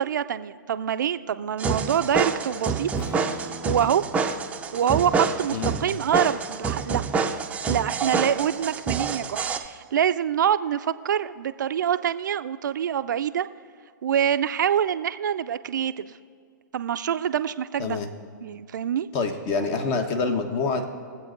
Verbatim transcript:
طريقة تانية. طب ما ليه؟ طب ما الموضوع دايركت وبسيط واهو وهو خط مستقيم اقرب. لا لا احنا لا، ودنك منين يا جحا؟ لازم نقعد نفكر بطريقة تانية وطريقة بعيدة ونحاول ان احنا نبقى كرييتيف. طب ما الشغل ده مش محتاج ده، تمام. يعني فاهمني؟ طيب يعني احنا كده المجموعة